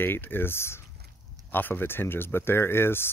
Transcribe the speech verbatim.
gate is off of its hinges, but there is